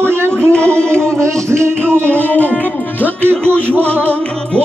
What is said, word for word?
Moje główne tylu, to ty kuźwa.